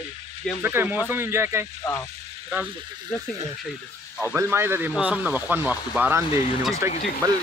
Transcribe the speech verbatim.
ځکه موسم انجوای کوي راځو زه څنګه شهید اول ما د موسم نه بخون وخت باران دی یونیورسيټي کې بل